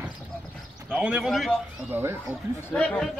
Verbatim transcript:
Bah on est rendu. Ah bah ouais, en plus.